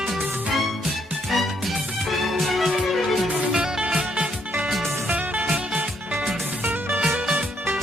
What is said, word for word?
(no speech)